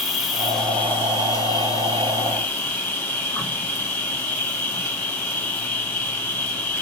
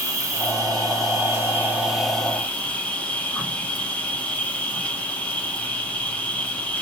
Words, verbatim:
(no speech)